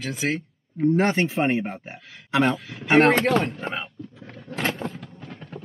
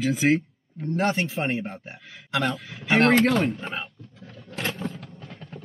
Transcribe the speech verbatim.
agency. Nothing funny about that. I'm out. I'm Hey, where out. are you going? I'm out.